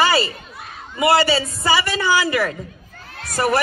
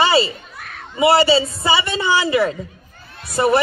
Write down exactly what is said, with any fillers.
Right, more than seven hundred. So what